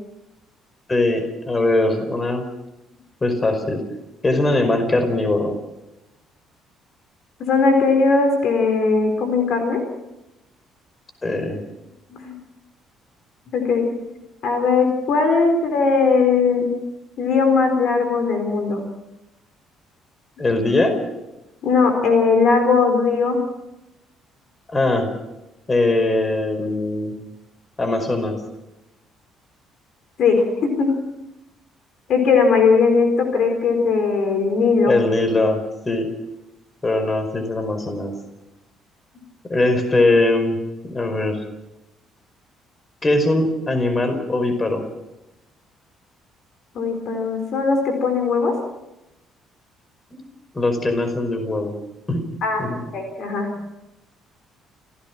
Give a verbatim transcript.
Sí, a ver, una pues fácil. Es un animal carnívoro. ¿Son aquellos que comen carne? Sí. Ok. A ver, ¿cuál es el río más largo del mundo? ¿El día? No, el lago río. Ah, el Amazonas. Sí. Es que la mayoría de esto cree que es el El Nilo. Nilo, sí. Pero no, sí es el Amazonas. Este, a ver. ¿Qué es un animal ovíparo? Uy, pero ¿son los que ponen huevos? Los que nacen de un huevo. Ah, ok, ajá.